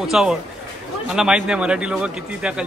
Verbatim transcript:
पोचावं. मला माहित नाही मराठी लोक किती त्या